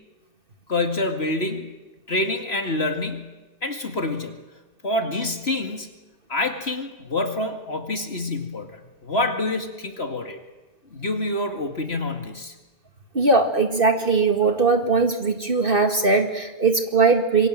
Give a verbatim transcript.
culture building, training and learning, and supervision. For these things, I think work from office is important. What do you think about it? Give me your opinion on this. Yeah, exactly. What all points which you have said, it's quite great